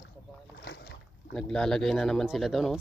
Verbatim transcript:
Naglalagay na naman sila daw, no?